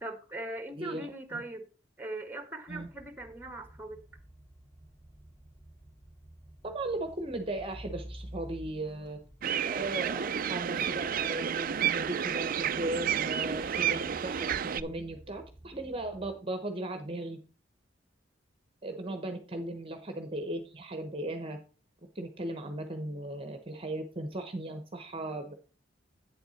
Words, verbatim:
طب آه انتي هي قوليلي طيب، آه ايه اكتر حاجة مم. بتحبي تعمليها مع اصحابك؟ طبعا لما أكون متضايقة أحب أشوف صحابي، آه، آه، أفك عن نفسي بقى، يعني مثلا البيت كده كسبان، آه، كده في صح مطلوبة مني وبتاع، صاحبتي بقى ب- بفضي بقى دماغي. آه، بنقعد بقى نتكلم لو حاجة مضايقاني حاجة مضايقاها. ممكن نتكلم عامة، آه، في الحياة، تنصحني أنصحها.